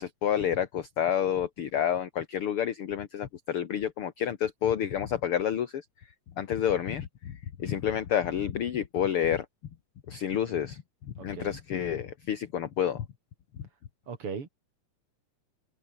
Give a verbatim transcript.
Entonces puedo leer acostado, tirado, en cualquier lugar y simplemente es ajustar el brillo como quiera. Entonces puedo, digamos, apagar las luces antes de dormir y simplemente bajarle el brillo y puedo leer sin luces, Ok, mientras que físico no puedo. ok.